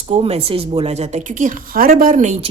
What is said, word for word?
को मैसेज बोला जाता है, क्योंकि हर बार नई